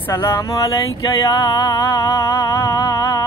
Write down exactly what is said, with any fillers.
सलाम अलैका या